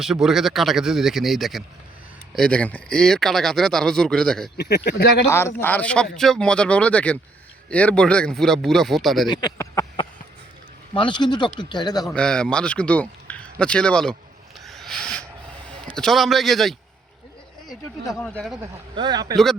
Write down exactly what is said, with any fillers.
সে বড় খেতে কাটা খেতে দেখেন, এই দেখেন এই দেখেন এর কাটা কাটে না, তারপর জোর করে দেখে। আর আর সবচেয়ে মজার ব্যাপার দেখেন এর বড়ি দেখেন পুরা বুড়া ফোতা ডাইরেক্ট। মানুষ কিন্তু টকটক চাই এটা দেখো। হ্যাঁ মানুষ কিন্তু না, ছেলে ভালো। চলো আমরা এগিয়ে যাই। এটা একটু দেখাও না, জায়গাটা দেখাও।